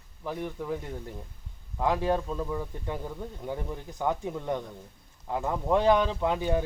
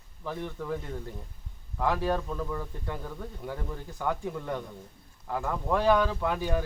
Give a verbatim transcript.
வலியுறுத்த வேண்டியது இல்லைங்க. பாண்டியார் பொன்னம்பலம் திட்டங்கிறது நடைமுறைக்கு சாத்தியம் இல்லாதவங்க. ஆனால் மோயாறு பாண்டியாறு